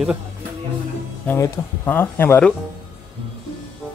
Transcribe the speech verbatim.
Itu yang itu, ah, yang baru.